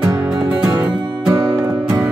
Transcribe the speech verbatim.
(no speech)